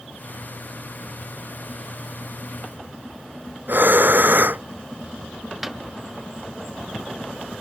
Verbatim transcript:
(no speech)